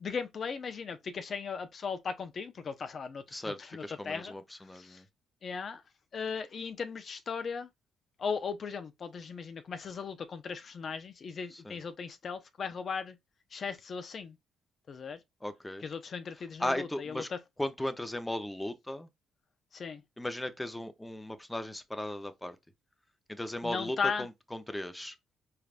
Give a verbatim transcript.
de gameplay, imagina, ficas sem a, a pessoa lutar contigo, porque ele está, sei lá, noutro, certo, ficas noutra com terra. Menos uma personagem. Yeah. Uh, e em termos de história, ou, ou por exemplo, podes imaginar, começas a luta com três personagens e Sim. tens outro em stealth que vai roubar chests ou assim. Estás a ver? Ok. Que os outros são entretidos na ah, luta. Tu, e a mas luta... quando tu entras em modo luta, Sim. imagina que tens um, uma personagem separada da party. Entras em modo não luta tá... com, com três.